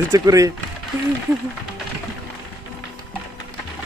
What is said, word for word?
Dicukuri.